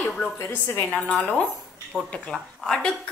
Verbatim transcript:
எவ்வளவு பெருசு வேணும்னாலும் போட்டுக்கலாம். அடுக்கு